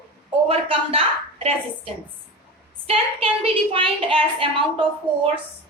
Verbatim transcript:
overcome the resistance. Strength can be defined as amount of force